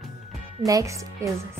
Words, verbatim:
Next is